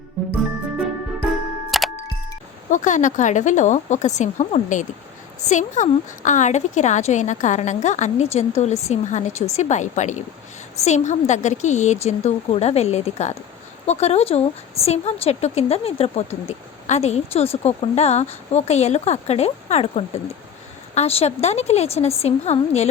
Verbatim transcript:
ఒకానొక అడవిలో ఒక సింహం ఉండేది. సింహం ఆ అడవికి రాజు అయిన కారణంగా అన్ని జంతువులు సింహాన్ని చూసి భయపడేవి. సింహం దగ్గరికి ఏ జంతువు కూడా వెళ్ళేది కాదు. ఒకరోజు సింహం చెట్టు కింద నిద్రపోతుంది. అది చూసుకోకుండా ఒక ఎలుక అక్కడే ఆడుకుంటుంది. ఆ శబ్దానికి లేచిన సింహం